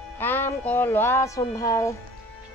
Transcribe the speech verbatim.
কাম কৰ, ল'ৰা চম্ভাল।